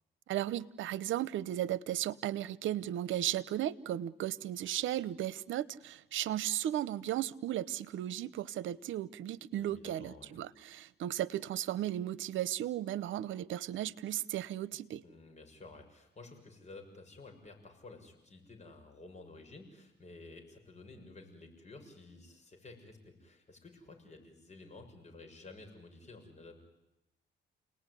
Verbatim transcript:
Alors oui, par exemple, des adaptations américaines de mangas japonais comme Ghost in the Shell ou Death Note changent souvent d'ambiance ou la psychologie pour s'adapter au public local, tu vois. Donc ça peut transformer les motivations ou même rendre les personnages plus stéréotypés. Mmh, bien sûr, ouais. Moi, je trouve que ces adaptations, elles perdent parfois la subtilité d'un roman d'origine, mais ça peut donner une nouvelle lecture si c'est fait avec respect. Est-ce que tu crois qu'il y a des éléments qui ne devraient jamais être modifiés dans une adaptation?